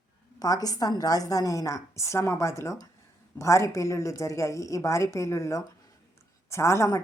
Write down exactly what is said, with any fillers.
పాకిస్తాన్ రాజధాని అయిన ఇస్లామాబాద్లో భారీ పేలుళ్ళు జరిగాయి. ఈ భారీ పేలుళ్ళలో చాలా మటుకు